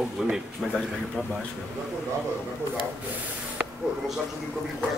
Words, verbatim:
Bonito, mas dá de barriga pra baixo, velho. Vai acordar, vai acordar. Pô, tu não sabe sobre o coração.